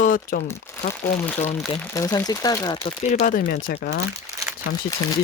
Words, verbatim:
좀 갖고 오면 좋은데 영상 찍다가 또 삘 받으면 제가 잠시 정지